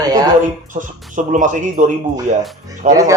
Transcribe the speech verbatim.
Ya. Itu dua ribu, sebelum Masehi dua ribu ya. Sekarang